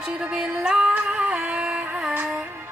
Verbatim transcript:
you to be alive.